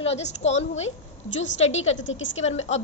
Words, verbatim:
Technologist कौन हुए? जो स्टडी करते थे किसके बारे में?